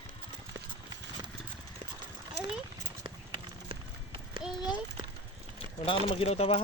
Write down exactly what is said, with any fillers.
Wala ka na magilaw tabahan.